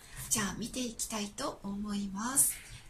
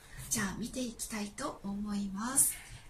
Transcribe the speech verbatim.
じゃあ見ていきたいと思います。